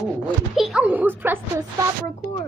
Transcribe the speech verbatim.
Oh, wait. He almost pressed the stop record.